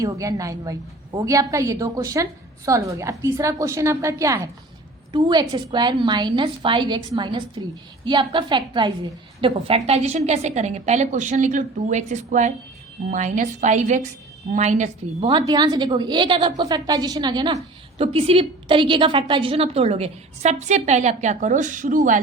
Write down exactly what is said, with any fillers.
हो गया nine Y. हो गया आपका ये दो क्वेश्चन सॉल्व हो गया। अब तीसरा क्वेश्चन आपका क्या है, to x square minus five x minus three, ये आपका फैक्टराइज है। देखो फैक्टराइजेशन कैसे करेंगे, पहले क्वेश्चन लिख लो to x square minus five x minus three. बहुत ध्यान से देखोगे, एक अगर आपको फैक्टराइजेशन आ गया ना तो किसी भी तरीके का फैक्टराइजेशन आप तोड़ लोगे। सबसे पहले आप क्या करो, शुरू वाले